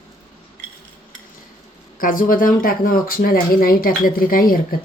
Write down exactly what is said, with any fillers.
काजू बदाम टाकणं ऑप्शनल आहे, नाही टाकलं तरी काही हरकत